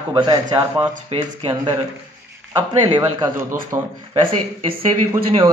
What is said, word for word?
आपको बताया चार पांच पेज के अंदर अपने लेवल का जो दोस्तों, वैसे इससे भी कुछ नहीं होगा।